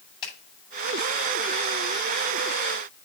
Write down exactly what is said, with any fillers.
(no speech)